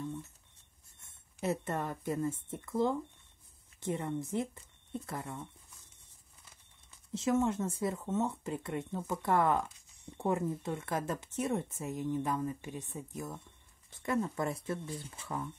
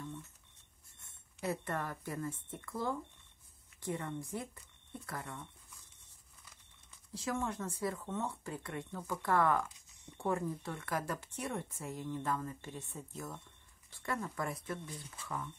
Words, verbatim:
Это пеностекло, керамзит и кора. Еще можно сверху мох прикрыть, но пока корни только адаптируются, я ее недавно пересадила, пускай она порастет без мха.